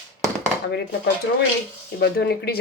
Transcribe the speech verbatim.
આવી રીતનો કચરો હોય ને એ બધો નીકળી જાય.